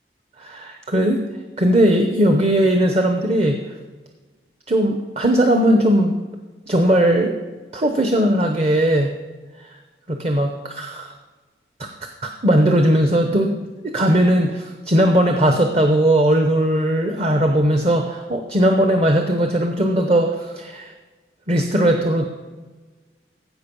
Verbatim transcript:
그, 근데 여기에 있는 사람들이 좀, 한 사람은 좀 정말 프로페셔널하게 그렇게 막 만들어주면서 또 가면은 지난번에 봤었다고 얼굴 알아보면서 어, 지난번에 마셨던 것처럼 좀 더 더 리스토레토로